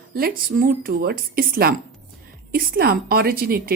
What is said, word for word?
Let's move towards Islam. Islam originated